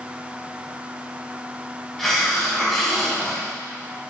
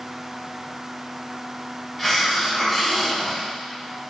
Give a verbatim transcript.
(no speech)